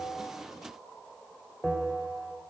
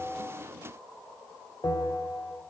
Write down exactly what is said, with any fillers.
(no speech)